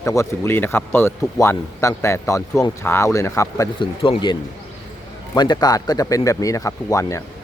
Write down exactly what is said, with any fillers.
จังหวัดสิงห์บุรีนะครับเปิดทุกวันตั้งแต่ตอนช่วงเช้าเลยนะครับไปจนถึงช่วงเย็นบรรยากาศก็จะเป็นแบบนี้นะครับทุกวันเนี่ย